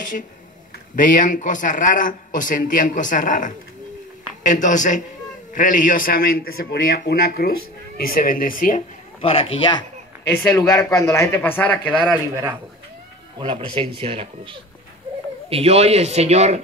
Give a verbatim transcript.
veían cosas raras o sentían cosas raras. Entonces, religiosamente se ponía una cruz y se bendecía para que ya ese lugar, cuando la gente pasara, quedara liberado con la presencia de la cruz. Y hoy el Señor